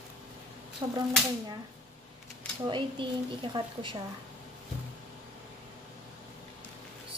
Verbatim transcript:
Sobrang laki niya. So, I think, ikakat ko siya.